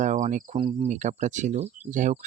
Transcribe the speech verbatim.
অনেকক্ষণ মেকআপটা ছিল। যাই হোক